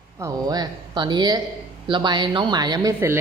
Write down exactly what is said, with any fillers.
โอ้โหตอนนี้ระบายน้องหมายังไม่เสร็จเลย